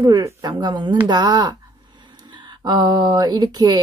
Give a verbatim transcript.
를 담가 먹는다. 어, 이렇게